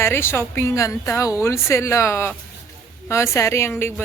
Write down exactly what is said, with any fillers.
sari shopping ಅಂತ wholesale sari ಅಂಗಡಿಗೆ